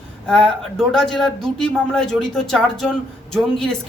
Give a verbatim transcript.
ডোডা জেলার দুটি মামলায় জড়িত চারজন জঙ্গির